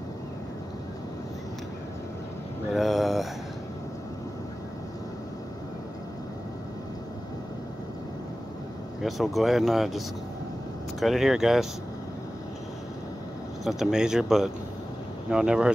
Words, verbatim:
But uh I guess we'll go ahead and uh, just cut it here, guys. It's nothing major, but you know, it never hurts.